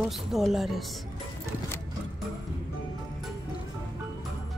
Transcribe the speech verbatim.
Dos dólares.